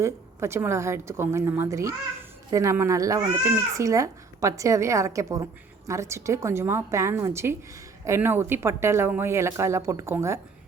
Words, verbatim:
பச்சை மிளகாய் எடுத்துக்கோங்க. இந்த மாதிரி இதை நம்ம நல்லா வந்துட்டு மிக்சியில் பச்சையாகவே அரைக்க போகிறோம். அரைச்சிட்டு கொஞ்சமாக பேன் வச்சு எண்ணெய் ஊற்றி பட்டை லவங்கம் ஏலக்காய் எல்லாம் போட்டுக்கோங்க.